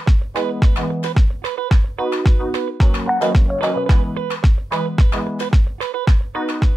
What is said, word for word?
(no speech)